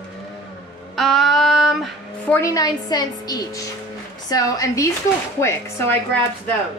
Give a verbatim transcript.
Um, forty-nine cents each. So, and these go quick, so I grabbed those.